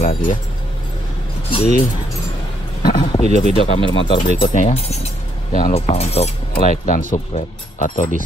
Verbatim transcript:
lagi ya di video-video Kamil Motor berikutnya ya. Jangan lupa untuk like dan subscribe atau di